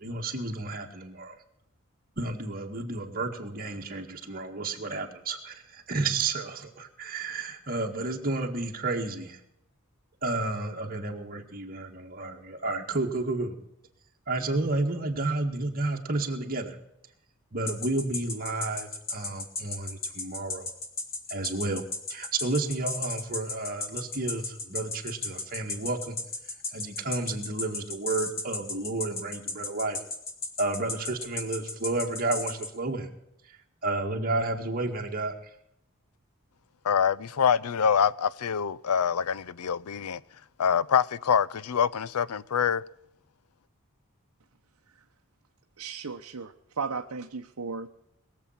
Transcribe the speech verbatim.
We're gonna see what's gonna happen tomorrow. We're gonna do a we'll do a virtual game changers tomorrow. We'll see what happens. so, uh, but it's gonna be crazy. Uh, okay, that will work for you. All right, cool, cool, cool, cool. All right, so it look like, look like God, God's putting something together. But we'll be live um, on tomorrow as well. So listen, y'all, um, for uh, let's give Brother Tristan a family welcome as he comes and delivers the word of the Lord and brings the bread of life. Uh, Brother Tristan, man, let us flow ever God wants you to flow in. Uh, let God have his way, man of God. All right, before I do, though, I, I feel uh, like I need to be obedient. Uh, Prophet Carr, could you open us up in prayer? Sure, sure. Father, I thank you for